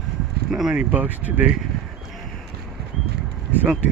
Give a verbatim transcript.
Not many bugs today. Something